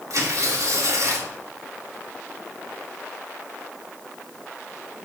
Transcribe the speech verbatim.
(no speech)